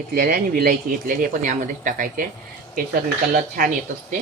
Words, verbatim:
घेतलेले आणि विलायची घेतलेली आहे पण यामध्ये टाकायचे. केसर कलर छान येत असते.